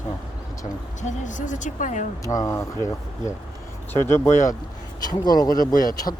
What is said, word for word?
어, 괜찮아. 자세히 서서 책 봐요. 아, 그래요? 예. 저, 저, 뭐야, 참고로, 그저, 뭐야, 차,